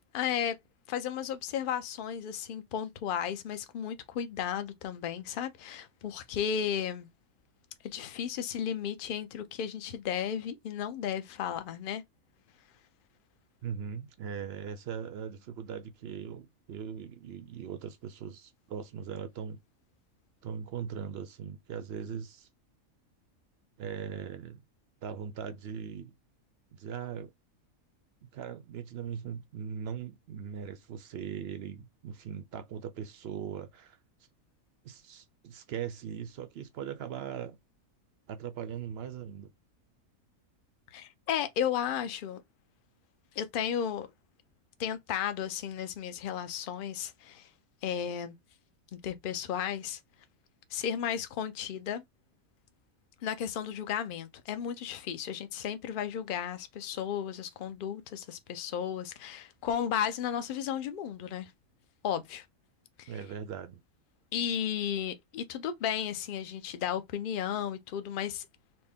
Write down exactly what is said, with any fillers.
É, fazer umas observações assim pontuais, mas com muito cuidado também, sabe? Porque é difícil esse limite entre o que a gente deve e não deve falar, né? Uhum. É, essa é a dificuldade que eu, eu e, e outras pessoas próximas ela estão estão encontrando assim, que às vezes é, dá vontade de dizer, ah, o cara nitidamente não, não merece você, ele, enfim, tá com outra pessoa, es- esquece isso, só que isso pode acabar atrapalhando mais ainda. É, eu acho, eu tenho tentado assim nas minhas relações interpessoais ser mais contida na questão do julgamento. É muito difícil. A gente sempre vai julgar as pessoas, as condutas das pessoas, com base na nossa visão de mundo, né? Óbvio. É verdade. E, e tudo bem, assim, a gente dá opinião e tudo, mas